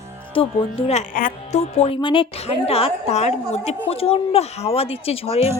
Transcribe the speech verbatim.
তো বন্ধুরা এত পরিমাণে ঠান্ডা, তার মধ্যে প্রচণ্ড হাওয়া দিচ্ছে ঝড়ের